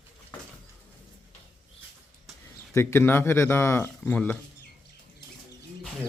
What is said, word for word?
ਤੇ ਕਿੰਨਾ ਫਿਰ ਇਹਦਾ ਮੁੱਲ?